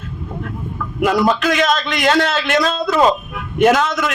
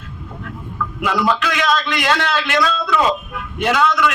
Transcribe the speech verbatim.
ನನ್ನ ಮಕ್ಕಳಿಗೆ ಆಗ್ಲಿ ಏನೇ ಆಗ್ಲಿ ಏನಾದ್ರು ಏನಾದ್ರು